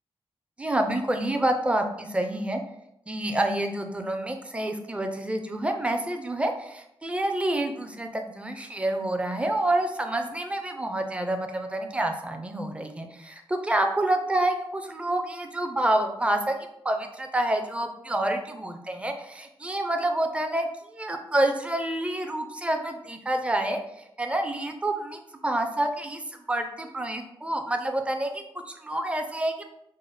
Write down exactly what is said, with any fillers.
जी हाँ, बिल्कुल, ये बात तो आपकी सही है कि अ, ये जो दोनों मिक्स है इसकी वज़ह से जो है मैसेज जो है क्लियरली एक-दूसरे तक जो है शेयर हो रहा है और समझने में भी बहुत ज़्यादा मतलब होता है ना कि आसानी हो रही है। तो क्या आपको लगता है कि कुछ लोग ये जो भाव भाषा की पवित्रता है, जो प्योरिटी बोलते हैं, ये मतलब होता है ना कि कल्चरली रूप से अगर देखा जाए, है ना, लिए तो मिक्स भाषा के इस बढ़ते प्रयोग को मतलब होता है ना कि कुछ लोग ऐसे हैं कि